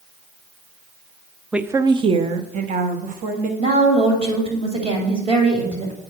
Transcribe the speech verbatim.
Wait for me here, an hour before midnight. Now Lord Chilton was again his very intimate